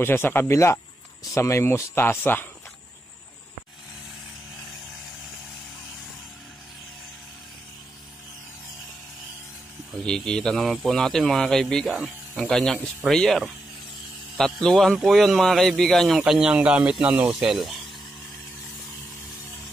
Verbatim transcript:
Siya sa kabila sa may mustasa. Makikita naman po natin mga kaibigan ang kanyang sprayer. Tatluhan po yun mga kaibigan yung kanyang gamit na nozzle.